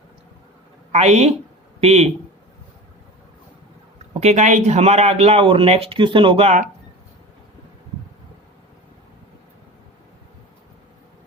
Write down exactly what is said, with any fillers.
I P. Okay guys, हमारा अगला और नेक्स्ट क्वेश्चन होगा